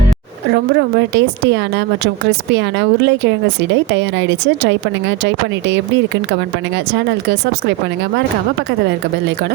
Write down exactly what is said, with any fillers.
ரொம்ப ரொம்ப டேஸ்டியான மற்றும் கிறிஸ்பியான உருளைக்கிழங்கு சீடை தயாராகிடுச்சு. ட்ரை பண்ணுங்கள். ட்ரை பண்ணிவிட்டு எப்படி இருக்குன்னு கமெண்ட் பண்ணுங்கள். சேனலுக்கு சப்ஸ்கிரைப் பண்ணுங்கள். மறக்காமல் பக்கத்தில் இருக்க பெல் ஐக்கானை